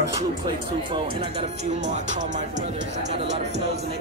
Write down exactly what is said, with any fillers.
Fluke Clay two fold, and I got a few more. I call my brothers. I got a lot of flows and they